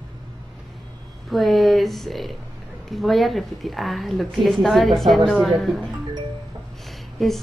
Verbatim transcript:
Pues eh, voy a repetir ah, lo que sí, le estaba sí, sí, diciendo favor, sí, a...